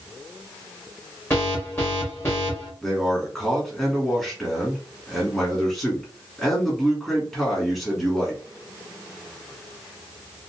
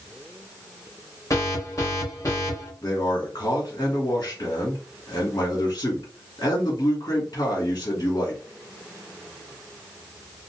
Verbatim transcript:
They are a cot and a washstand, and my other suit, and the blue crepe tie you said you liked.